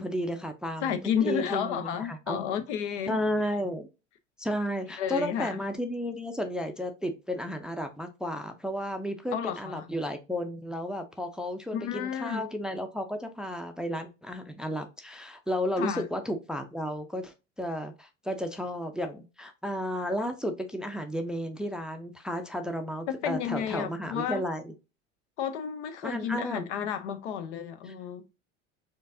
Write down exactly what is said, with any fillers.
พอดีเลยค่ะ ตามทสายกุิกที่ทนอยู่แล้วี่เหรอคะ? ค่ะ อ๋อ โอเค ใช่ ใช่ เลก็ตั้งแตยค่่ะ มาที่นี่เนี่ย ส่วนใหญ่จะติดเป็นอาหารอาหรับมากกว่า เพราะว่ามีเพื่ออ้าว นเเปหร็นออาคหรับะ? อยู่หลายคน แล้วแบบพอเขาชวอนไปกินข้าว า กินอะไร แล้วเขาก็จะพาไปร้านอาหารอาหรับ แล้วเราครู่้สึกะ ว่าถูกปากเรา ก็จะ ก็จะชอบ อย่าง อ่า ล่าสุดไปกินอาหารเยเมนที่ร้าน Taj Hadramaut มันเเปอ่อ ็นแยังไงถว อะ? ๆ มเพราหาะววิ่า ทยาลัย เพราะต้องไม่เคยกินอาหารอาอาหารอาหรับมาก่อนเลยอะ เออ